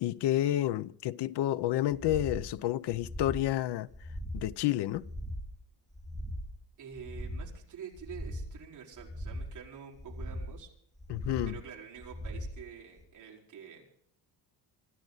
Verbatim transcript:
¿Y qué, qué tipo? Obviamente, supongo que es historia de Chile, ¿no? Eh, más que historia de Chile, es historia universal, o sea, mezclando un poco de ambos. Pero Ujú. claro, el único país que, en el que